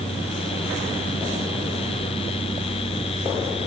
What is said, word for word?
(no speech)